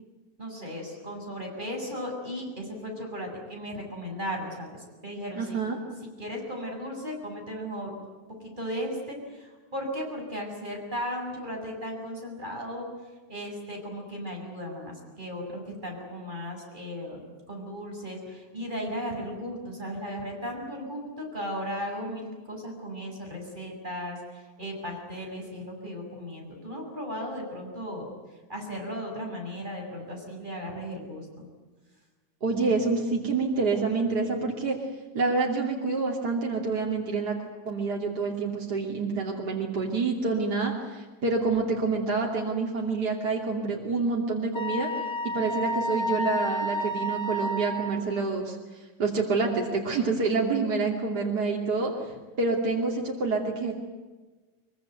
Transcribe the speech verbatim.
no sé, es con sobrepeso y ese fue el chocolate que me recomendaron, ¿sabes? Me dijeron, si, Ajá. si quieres comer dulce, cómete mejor un poquito de este. ¿Por qué? Porque al ser tan chocolate tan concentrado, este, como que me ayuda más que otros que están como más eh, con dulces. Y de ahí le agarré el gusto, ¿sabes? Le agarré tanto el gusto que ahora hago mil cosas con eso, recetas, eh, pasteles, y es lo que vivo comiendo. ¿Tú no has probado de pronto hacerlo de otra manera, de pronto así le agarres el gusto? Oye, eso sí que me interesa, me interesa porque la verdad yo me cuido bastante, no te voy a mentir en la co- comida, yo todo el tiempo estoy intentando comer mi pollito ni nada, pero como te comentaba, tengo a mi familia acá y compré un montón de comida y pareciera que soy yo la, la que vino a Colombia a comerse los, los chocolates, te cuento, soy la primera en comerme ahí todo, pero tengo ese chocolate que